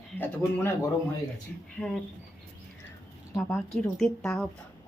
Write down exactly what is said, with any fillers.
এতক্ষণ মনে হয় গরম হয়ে গেছে। হ্যাঁ বাবা কি রোদের তাপ,